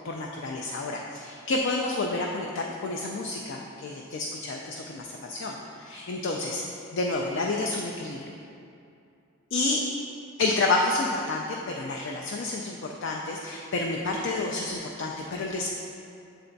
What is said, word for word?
por naturaleza. Ahora, ¿qué podemos volver a conectar con esa música que te escuchar, que es lo que más te apasiona? Entonces, de nuevo, la vida es un equilibrio. Y el trabajo es importante, pero las relaciones son importantes, pero mi parte de ocio es importante, pero el des